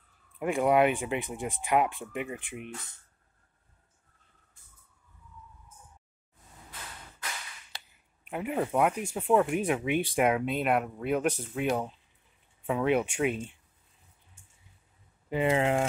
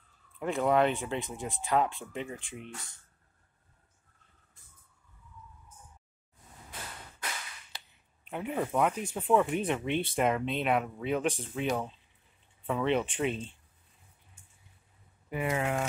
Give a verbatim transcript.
I think a lot of these are basically just tops of bigger trees. I've never bought these before, but these are wreaths that are made out of real, this is real, from a real tree. They're, uh,